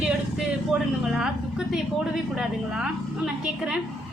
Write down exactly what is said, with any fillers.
எடுத்து போடணுங்களா? துக்கத்தை போடவே கூடாதுங்களா? நான் கேட்குறேன்.